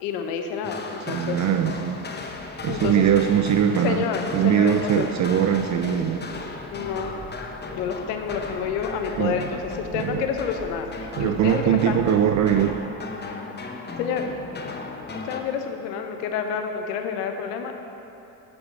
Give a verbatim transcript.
Y no me dice nada. Entonces, nada. Esos entonces, videos no sirven para nada. Los videos se, se borran enseguida. No, yo los tengo, los tengo yo a mi poder. Entonces, si usted no quiere solucionar. Yo conozco un tipo que borra videos. Señor, usted no quiere solucionar, no quiere arreglar, no quiere arreglar el problema.